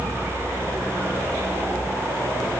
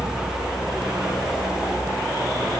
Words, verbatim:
(no speech)